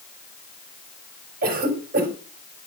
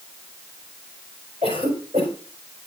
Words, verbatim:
(no speech)